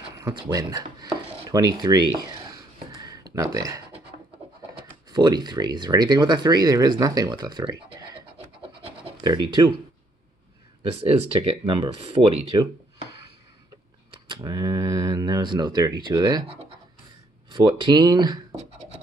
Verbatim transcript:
Let's win. twenty-three. Nothing. forty-three. Is there anything with a three? There is nothing with a three. thirty-two. This is ticket number forty-two. And there was no thirty-two there. fourteen.